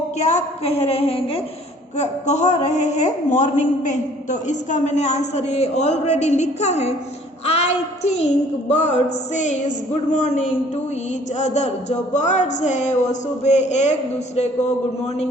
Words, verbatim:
क्या कह रहे हैं, कह रहे हैं मॉर्निंग में। तो इसका मैंने आंसर ये ऑलरेडी लिखा है। I think birds says good morning to each other. जो बर्ड्स है वो सुबह एक दूसरे को गुड मॉर्निंग